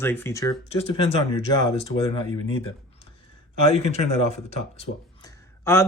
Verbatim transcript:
feature. Just depends on your job as to whether or not you would need them. Uh, you can turn that off at the top as well. Uh,